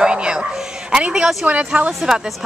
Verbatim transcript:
you. Anything else you want to tell us about this